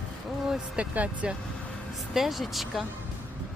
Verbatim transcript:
Ось така ця стежечка.